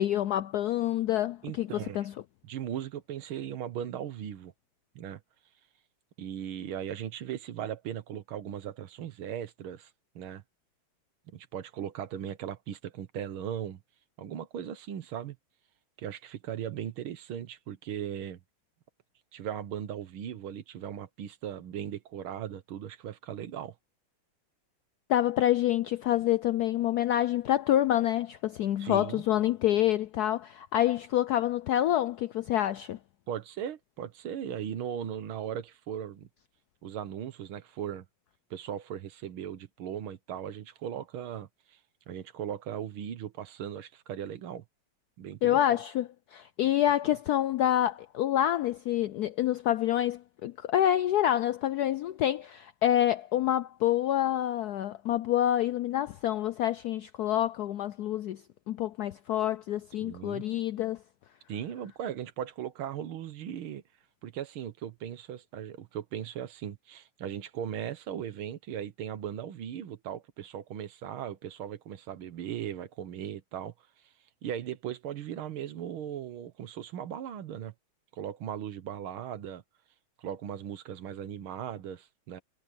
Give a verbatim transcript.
Em uma banda? O que que você Então, pensou? de música eu pensei em uma banda ao vivo, né? E aí a gente vê se vale a pena colocar algumas atrações extras, né? A gente pode colocar também aquela pista com telão, alguma coisa assim, sabe? Que eu acho que ficaria bem interessante, porque tiver uma banda ao vivo ali, tiver uma pista bem decorada, tudo, acho que vai ficar legal. Dava pra gente fazer também uma homenagem pra turma, né? Tipo assim, fotos Sim, do ano inteiro e tal. Aí a gente colocava no telão. O que que você acha? pode ser, pode ser. E aí no, no- na hora que for os anúncios, né, que for o pessoal for receber o diploma e tal, a gente coloca a gente coloca o vídeo passando, acho que ficaria legal. Bem Eu interessante. acho. E a questão da. Lá nesse, ne- nos pavilhões, é, em geral, né? Os pavilhões não tem é, uma boa, uma boa iluminação. Você acha que a gente coloca algumas luzes um pouco mais fortes, assim, Sim. coloridas? Sim, vamos- é, a gente pode colocar a luz de. Porque assim, o que eu penso é, a- o que eu penso é assim, a gente começa o evento e aí tem a banda ao vivo, tal, para o pessoal começar, o pessoal vai começar a beber, vai comer e tal. E aí depois pode virar mesmo como se fosse uma balada, né? Coloca uma luz de balada, coloca umas músicas mais animadas, né?